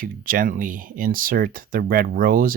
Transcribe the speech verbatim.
to gently insert the red rose